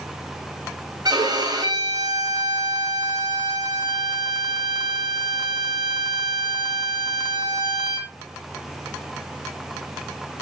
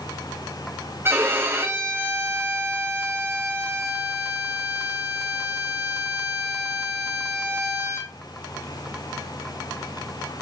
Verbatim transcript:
(no speech)